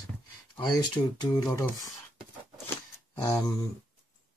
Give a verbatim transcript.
I used to do a lot of um,